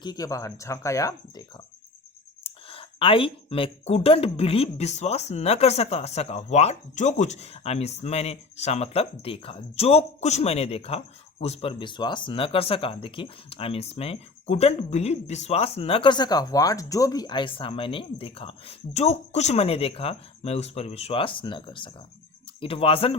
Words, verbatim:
खिड़की के बाहर झांका या देखा। आई मैं कुडंट बिलीव विश्वास न कर सका सका व्हाट जो कुछ आई मीन मैंने सा मतलब देखा, जो कुछ मैंने देखा उस पर विश्वास न कर सका। देखिए आई मीन्स मैं कुडंट बिलीव विश्वास न कर सका व्हाट जो भी ऐसा मैंने देखा, जो कुछ मैंने देखा मैं उस पर विश्वास न कर सका। It wasn't